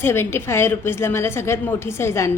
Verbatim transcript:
Seventy five रुपीजला मला सगळ्यात मोठी साईज आणली.